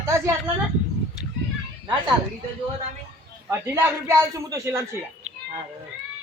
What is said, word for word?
તાસી આટલા ને ના ચાલ તો જોવો તમે અઢી લાખ રૂપિયા આલશું હું તો શિલામ શિલા હા